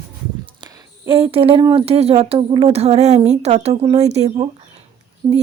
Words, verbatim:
এই তেলের মধ্যে যতগুলো ধরে আমি ততগুলোই দেব।